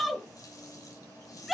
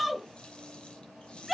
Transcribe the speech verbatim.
(no speech)